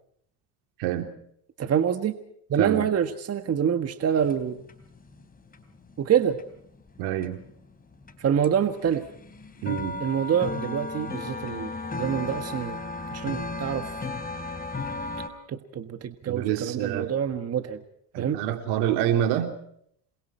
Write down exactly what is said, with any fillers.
حلو. انت فاهم قصدي؟ زمان فاهم. واحد وعشرين سنه كان زمانه بيشتغل و... وكده. ايوه. فالموضوع مختلف. مم. الموضوع دلوقتي بالذات الزمن ده اصلا عشان تعرف تخطب وتتجوز والكلام ده لسه. الموضوع متعب. فاهم؟ عارف حوار القايمة ده؟